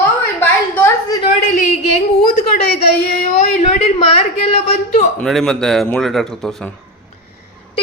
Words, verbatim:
ಬಾಯಲ್ಲಿ ದೋಸೆ ನೋಡಿಲಿ ಈಗ ಹೆಂಗ್ ಊದ್ಕೊಂಡೈತೆ. ಅಯ್ಯೋ ಇಲ್ಲಿ ನೋಡಿ ಮಾರ್ಕೆಲ್ಲ ಬಂತು ನೋಡಿ. ಮತ್ತೆ ಮೂಳೆ ಡಾಕ್ಟರ್ ತೋರ್ಸೋಣ.